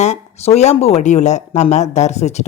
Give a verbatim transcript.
சுயம்பு வடிவில் நம்ம தரிசிச்சிட்டோம்.